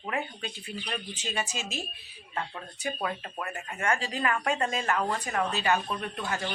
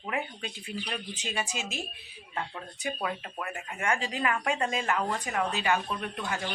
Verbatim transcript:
পরে ওকে টিফিন করে গুছিয়ে গাছিয়ে দিই, তারপরে হচ্ছে পরেরটা পরে দেখা যায়। আর যদি না পাই তাহলে লাউ আছে, লাউ দিয়ে ডাল করবো, একটু ভাজা